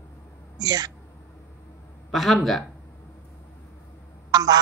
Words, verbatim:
Iya. Paham nggak? Paham.